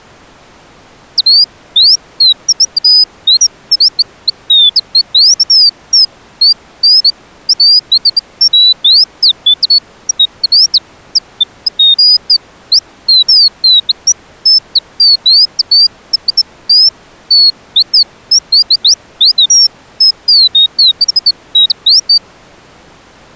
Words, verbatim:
(no speech)